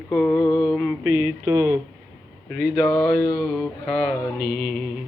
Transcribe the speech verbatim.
কম্পিত হৃদয় খানি।